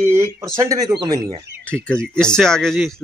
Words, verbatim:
एक परसेंट भी कोई कमी नहीं है। ठीक है जी, इससे आगे जी